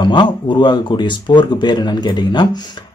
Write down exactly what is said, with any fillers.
உருவாகக்கூடிய ஸ்போருக்கு பேர் என்னன்னு கேட்டீங்கன்னா